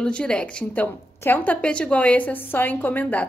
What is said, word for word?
no direct. Então, quer um tapete igual esse, é só encomendar.